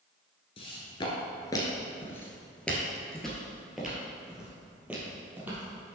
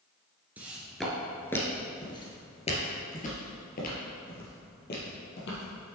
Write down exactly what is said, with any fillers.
(no speech)